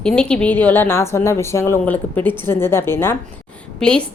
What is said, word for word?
இன்றைக்கி வீடியோவில் நான் சொன்ன விஷயங்கள் உங்களுக்கு பிடிச்சிருந்தது அப்படின்னா ப்ளீஸ்